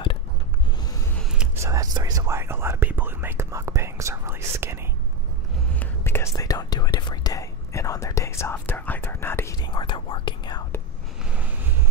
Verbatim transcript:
So that's the reason why a lot of people who make mukbangs are really skinny, because they don't do it every day, and on their days off they're either not eating or they're working out.